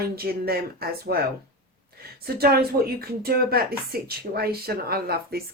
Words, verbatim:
changing them as well. So darlings, what you can do about this situation, I love this